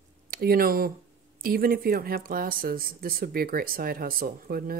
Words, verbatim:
You know, even if you don't have glasses, this would be a great side hustle, wouldn't it?